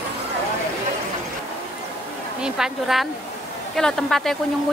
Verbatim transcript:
Ini pancuran. Kalau tempatnya kunyung